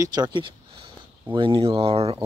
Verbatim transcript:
Chucky, when you are